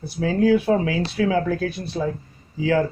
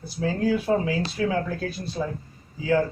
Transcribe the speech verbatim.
It's mainly used for mainstream applications like E R P.